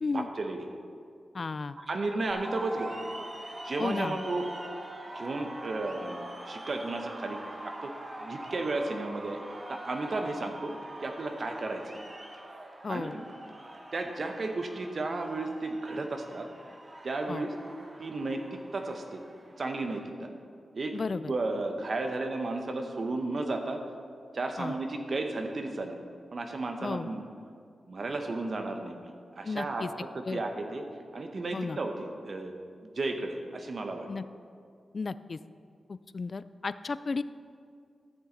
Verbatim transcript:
हं. मागच्या लेणी. हां. हा निर्णय आम्ही तेव्हाच घेतला. हो ना. जेव्हा-जेव्हा तो घेऊन अ, शिक्का घेऊन असा खाली टाकतो, जितक्या वेळा सिनेमामध्ये आहे, तर अमिताभ हे सांगतो, की आपल्याला काय करायचंय. आणि हो. त्या ज्या काही गोष्टी ज्यावेळेस ते घडत असतात, हो. त्यावेळेस ती नैतिकताच असते, चांगली नैतिकता. एक बरोबर. अ, घायाळ झालेल्या माणसाला सोडून न जाता चार हां. सामान्याची कैद झाली तरी चालेल. पण अशा माणसाला हो. मरायला सोडून जाणार नाही मी. अशा नक्कीच एक अर्थाचं ते अ, आहे ते आणि ती हो ना. नैतिकता होती अ, जयकडे अशी मला वाटतं. नक्क नक्कीच. खूप सुंदर. आजच्या पिढीत